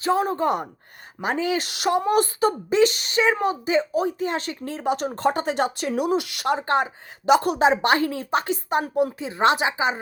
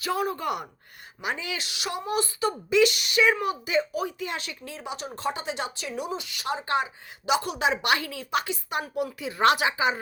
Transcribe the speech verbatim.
জনগণ মানে সমস্ত বিশ্বের মধ্যে ঐতিহাসিক নির্বাচন ঘটাতে যাচ্ছে নুনুস সরকার, দখলদার বাহিনী, পাকিস্তানপন্থী রাজাকার